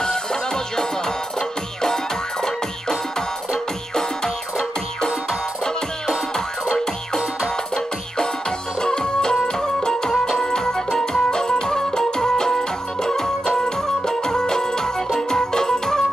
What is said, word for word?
(no speech)